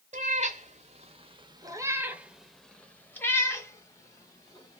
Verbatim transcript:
(no speech)